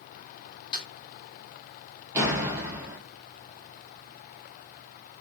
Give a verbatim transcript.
(no speech)